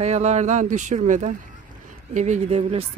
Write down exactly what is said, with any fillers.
Kayalardan düşürmeden eve gidebilirsin.